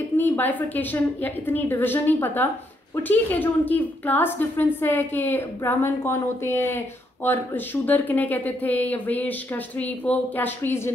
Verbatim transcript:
इतनी बाइफर्केशन या इतनी डिवीजन नहीं पता। वो ठीक है जो उनकी क्लास डिफरेंस है कि ब्राह्मण कौन होते हैं और शूद्र किन्हें कहते थे या वैश्य, क्षत्रिय, वो कैस्ट्रीज